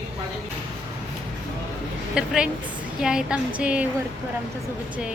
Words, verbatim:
तर फ्रेंड्स हे आहेत आमचे वर्कर आमच्यासोबतचे